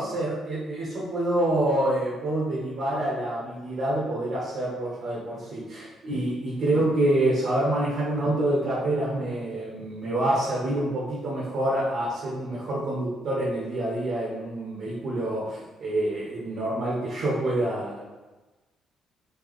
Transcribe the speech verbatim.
hacer, eso puedo, eh, puedo derivar a la habilidad de poder hacerlo ya de por sí. Y, y creo que saber manejar un auto de carreras me, me va a servir un poquito mejor a ser un mejor conductor en el día a día en un vehículo eh, normal que yo pueda